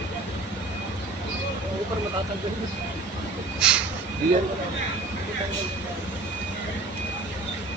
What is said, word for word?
ऊपर बता सकते हैं।